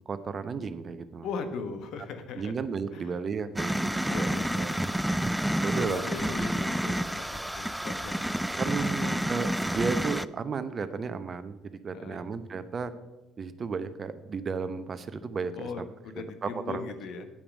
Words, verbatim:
Kotoran anjing kayak gitu mah. Waduh. Anjing kan banyak di Bali ya, kayak beda lah kayak gitu. Kan, eee, dia itu aman, kelihatannya aman. Jadi kelihatannya Heeh. aman, ternyata di situ banyak kayak di dalam pasir itu banyak kayak Oh, sam udah kayak apa, ditimbun kotoran gitu kecil. ya?